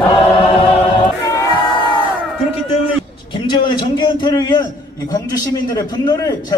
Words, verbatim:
그렇기 때문에 김재원의 정계 은퇴를 위한 이 광주 시민들의 분노를